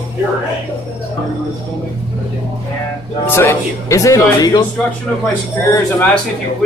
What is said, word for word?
So, is it illegal? Instruction of my superiors, I'm asking if you